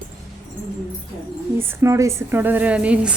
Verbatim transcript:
ಇಸ್ಕ್ ನೋಡಿ ಇಸ್ಕ್ ನೋಡಿದ್ರೆ ನೀನು